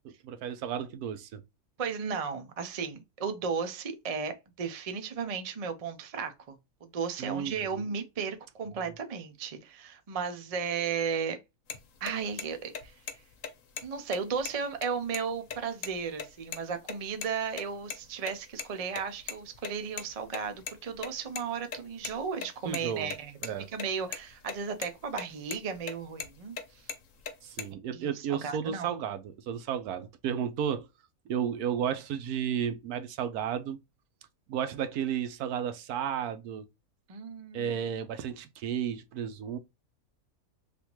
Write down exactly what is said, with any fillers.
Tu prefere salgado que doce? Pois não, assim, o doce é definitivamente o meu ponto fraco. O doce é onde eu Uhum. me perco Bom. completamente. Mas é. Ai, eu- não sei, o doce é, o é o meu prazer, assim, mas a comida, eu, se tivesse que escolher, acho que eu escolheria o salgado, porque o doce, uma hora tu enjoa de Tu comer, enjoa. né? Tu É, fica meio, às vezes até com a barriga meio ruim, sim. Eu, e o eu, eu sou salgado do não. salgado. Eu sou do salgado. Tu perguntou? Eu, eu gosto de mais de salgado. Gosto daquele salgado assado, Hum. é, bastante queijo, presunto.